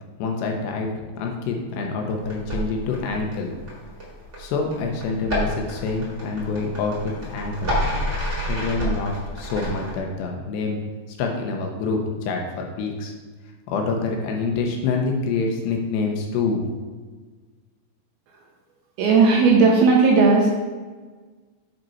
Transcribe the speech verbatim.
Once I typed Ankit and autocorrect changed it to ankle. So I sent a message saying I'm going out with ankle. Everyone laughed so much that the name stuck in our group chat for weeks. Autocorrect unintentionally creates nicknames too. Yeah, it definitely does.